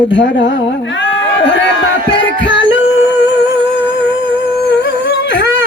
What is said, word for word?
ধরা ওরে বাপের খালু